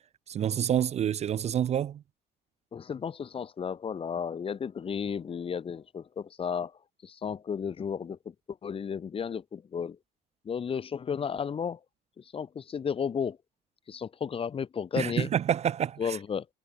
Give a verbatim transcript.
C'est dans ce sens, euh, c'est dans ce sens-là? C'est dans ce sens-là, voilà. Il y a des dribbles, il y a des choses comme ça. Tu sens que le joueur de football, il aime bien le football. Dans le championnat allemand, tu sens que c'est des robots qui sont programmés pour gagner. Ils doivent,